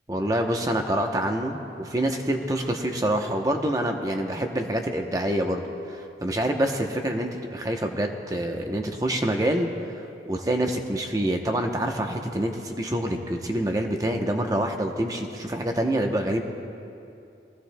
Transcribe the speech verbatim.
والله بص انا قرأت عنه وفي ناس كتير بتشكر فيه بصراحة، وبرضه ما انا يعني بحب الحاجات الإبداعية برضه. فمش عارف، بس الفكرة ان انت تبقى خايفة بجد آه، ان انت تخش مجال وتلاقي نفسك مش فيه. يعني طبعا انت عارفة حتة ان انت تسيبي شغلك وتسيبي المجال بتاعك ده مرة واحدة وتمشي تشوفي حاجة تانية، ده بيبقى غريب.